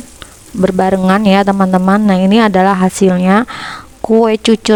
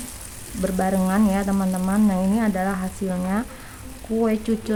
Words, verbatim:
berbarengan ya teman-teman. Nah ini adalah hasilnya kue cucur